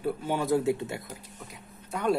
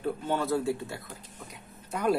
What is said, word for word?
একটু মনোযোগ দিয়ে একটু দেখো আর কি। ওকে, তাহলে